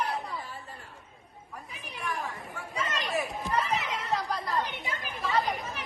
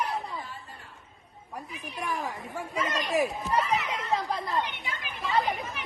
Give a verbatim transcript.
பந்தி சுத்துறாங்க.